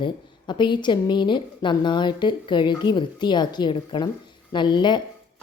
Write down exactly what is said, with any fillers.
അപ്പോൾ ഈ ചെമ്മീൻ നന്നായിട്ട് കഴുകി വൃത്തിയാക്കി എടുക്കണം. നല്ല